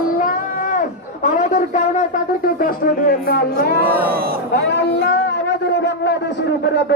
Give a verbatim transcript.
আল্লাহ আমাদের কারণে তাদেরকে কষ্ট দিয়েন না আল্লাহ। আল্লাহ আমাদের বাংলাদেশের উপরে